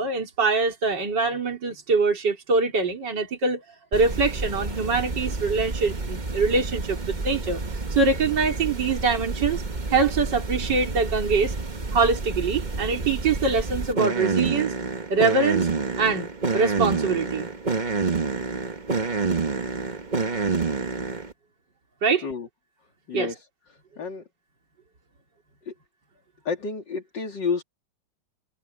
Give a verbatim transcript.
inspires the environmental stewardship, storytelling, and ethical reflection on humanity's relation- relationship with nature. So, recognizing these dimensions helps us appreciate the Ganges holistically, and it teaches the lessons about resilience, reverence, and responsibility. Right? True. Yes. Yes. And I think it is used